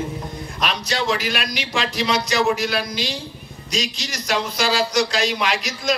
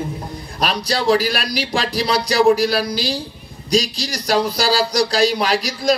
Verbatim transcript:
आमच्या वडिलांनी पाठीमागच्या वडिलांनी देखील संसाराचं काही मागितलं